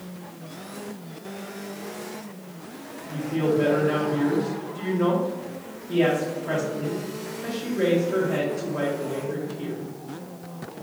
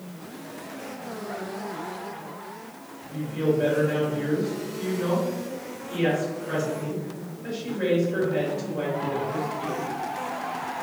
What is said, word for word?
You feel better now, dears? Do you know? He asked presently, as she raised her head to wipe away her tears.